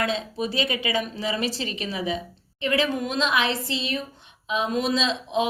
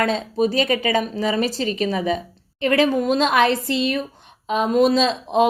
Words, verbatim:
ആണ് പുതിയ കെട്ടിടം നിർമ്മിച്ചിരിക്കുന്നത്. ഇവിടെ മൂന്ന് ഐ സി യു, മൂന്ന് ഒ